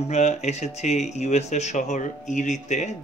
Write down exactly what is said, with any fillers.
আমরা এসেছি ইউএস এর শহর ইরিতে